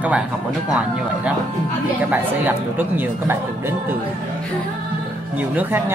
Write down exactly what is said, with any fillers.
các bạn học ở nước ngoài như vậy đó thì các bạn sẽ gặp được rất nhiều các bạn từ đến từ nhiều nước khác nhau.